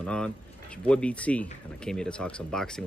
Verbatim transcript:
On. It's your boy B T, and I came here to talk some boxing.